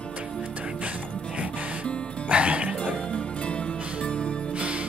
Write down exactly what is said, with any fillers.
(no speech)